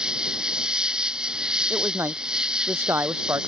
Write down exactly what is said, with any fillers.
It was night. The sky was sparkling.